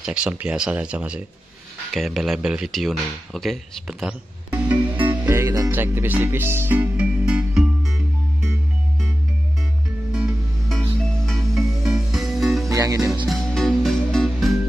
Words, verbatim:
Jackson biasa saja masih kayak embel-embel video nih. Oke, sebentar. Oke, kita cek tipis-tipis. Yang ini mas.